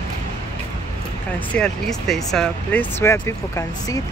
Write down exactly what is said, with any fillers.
You can see at least there is a place where people can sit.